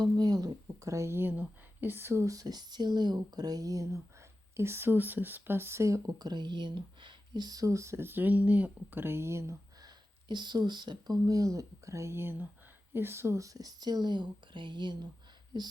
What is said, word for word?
Помилуй Україну, Ісусе, зціли Україну, Ісусе, спаси Україну, Ісусе, звільни Україну, Ісусе, помилуй Україну, Ісусе, зціли Україну,